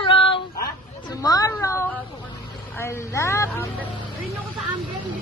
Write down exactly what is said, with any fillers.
Tomorrow. Tomorrow. I love you.